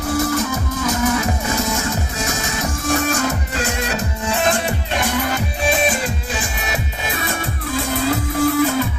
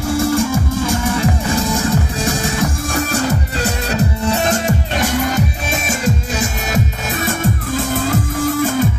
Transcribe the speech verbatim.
(no speech)